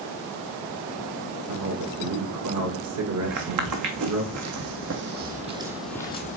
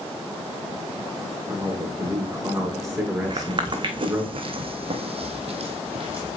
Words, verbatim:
When all the food, when all the cigarettes and drugs.